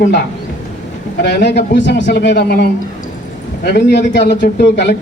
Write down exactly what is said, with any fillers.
మరి అనేక భూ సమస్యల మీద మనం రెవెన్యూ అధికారుల చుట్టూ కలెక్టర్